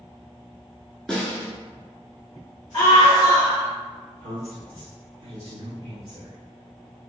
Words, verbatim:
Alice, it is no answer.